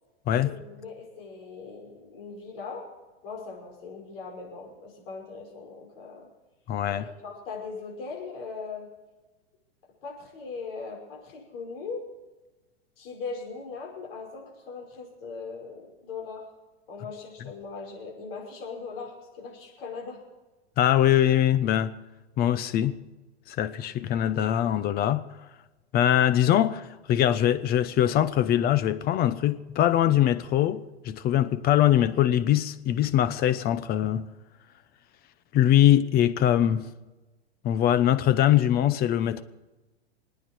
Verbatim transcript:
Ouais. Mais c'est une villa. Non, ça va, c'est une villa, mais bon, c'est pas intéressant. Donc, euh, Ouais. et genre, t'as des hôtels euh, pas très, euh, pas très connus, petit-déj minable à cent quatre-vingt-treize dollars. Bon, moi, je cherche, moi, je- il m'affiche en dollars parce que là, je suis au Canada. Ah oui, oui, oui. Ben, moi aussi. C'est affiché Canada en dollars. Ben, disons, regarde, je vais, je suis au centre-ville là, je vais prendre un truc pas loin du métro. J'ai trouvé un truc pas loin du métro, l'Ibis, Ibis Marseille Centre. euh, Lui est comme, on voit Notre-Dame-du-Mont, c'est le métro